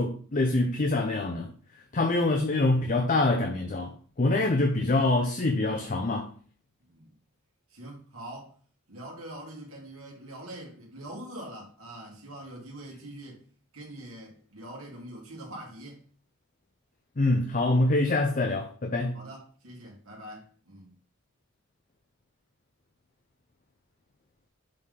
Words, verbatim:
类似于披萨那样的，他们用的是那种比较大的擀面杖，国内的就比较细比较长嘛。行，好，聊着聊着就感觉聊累聊饿了啊，希望有机会继续跟你聊这种有趣的话题。嗯，好，我们可以下次再聊，拜拜。好的，谢谢，拜拜。嗯。